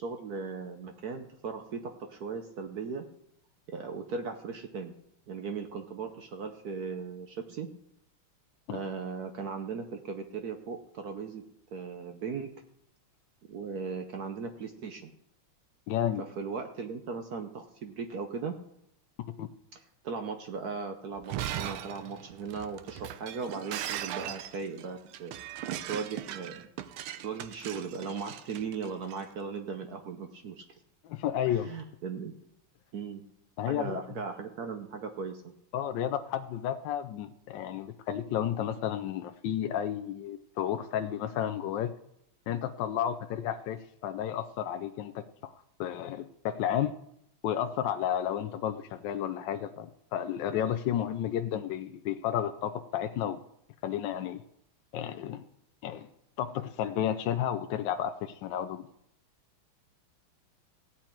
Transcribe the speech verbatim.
الشغل آه، مكان تفرغ فيه طاقتك شوية السلبية، يعني وترجع فريش تاني. يعني جميل. كنت برضه شغال في شيبسي. آه، كان عندنا في الكافيتيريا فوق ترابيزة آه، بينج، وكان عندنا بلاي ستيشن. جامد. ففي الوقت اللي انت مثلا بتاخد فيه بريك او كده، تلعب ماتش بقى، تلعب ماتش هنا، تلعب ماتش هنا، وتشرب حاجة، وبعدين تنزل بقى فايق بقى ت- تواجه تواجه الشغل بقى. لو معاك تمرين يلا، انا معاك، يلا نبدأ من الأول، مفيش مشكلة. ايوه. لأن- مم. فهي حاجة ال- حاجة حاجة فعلا، حاجة كويسة. اه الرياضه في حد ذاتها بت- يعني بتخليك لو انت مثلا في اي شعور سلبي مثلا جواك، ان انت تطلعه فترجع فريش، فده يأثر عليك انت كشخص آه، بشكل عام، ويأثر على لو انت برضه شغال ولا حاجه. ف- فالرياضه شيء مهم جدا، بي- بيفرغ الطاقه بتاعتنا ويخلينا يعني آه، يعني طاقتك السلبيه تشيلها وترجع بقى فريش من اول وجديد.